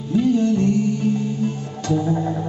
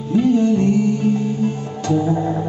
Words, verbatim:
Really don't